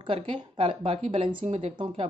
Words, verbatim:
करके बाकी बैलेंसिंग में देखता हूँ क्या